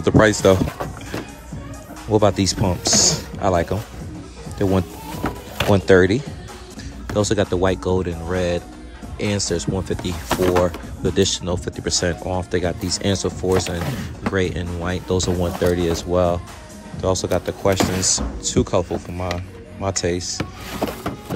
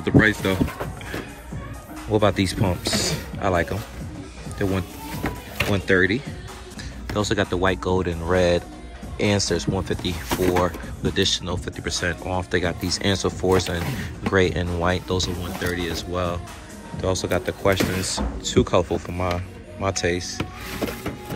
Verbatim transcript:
The price though. What about these pumps? I like them. They're one one thirty. They also got the white, gold, and red answers one fifty-four. Additional fifty percent off. They got these answer fours in gray and white. Those are one thirty as well. They also got the questions. Too colorful for my my taste.